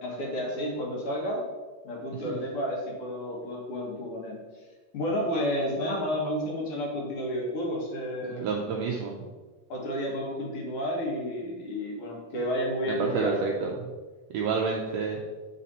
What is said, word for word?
al G T A seis cuando salga, me apunto el demo a ver si puedo, puedo jugar un poco con él. Bueno, pues nada, me gusta mucho hablar contigo de videojuegos. Eh, lo, lo mismo. Otro día podemos continuar y, y bueno, que vaya muy bien. Me parece perfecto. Igualmente.